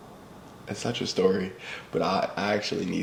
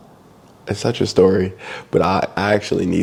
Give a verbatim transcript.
It's such a story, but I, I actually need